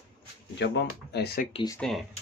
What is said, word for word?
जब हम ऐसे खींचते हैं